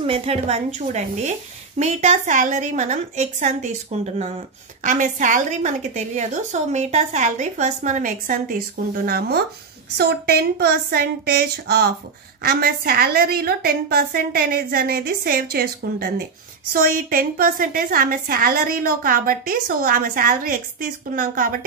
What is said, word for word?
Method one చూడండి. Meetha salary మనం X అని తీసుకుంటున్నాము. ఆమె శాలరీ మనకి తెలియదు. సో మీటా శాలరీ ఫస్ట్ మనం ఎక్స్ అని తీసుకుంటున్నాము. సో టెన్ పర్సెంటేజ్ ఆఫ్ ఆమె శాలరీలో టెన్ పర్సెంటేజ్ అనేది సేవ్ చేసుకుంటుంది. సో ఈ టెన్ పర్సెంటేజ్ ఆమె శాలరీలో కాబట్టి, సో ఆమె శాలరీ ఎక్స్ తీసుకున్నాం కాబట్టి